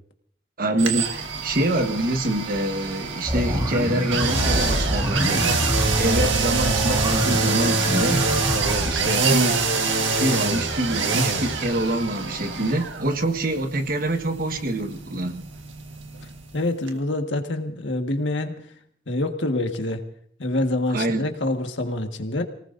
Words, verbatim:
Anladım. Şey vardı bilirsin, eee, işte hikâyeler genelde şöyle başlar böyle. Eve zaman içinde kaldığı zaman içinde, eee, işte bir varmış, bir yokmuş, bir Keloğlan varmış şeklinde. O çok şey, o tekerleme çok hoş geliyordu kulağa. Evet, bu da zaten e, bilmeyen e, yoktur belki de. Evvel zaman Aynen. içinde, kalbur zaman içinde.